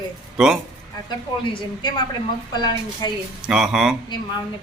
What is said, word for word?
તો આ કઠોળની જેમ કેમ આપણે મગ પલાળીને ખાઈએ હા હા એમ માવને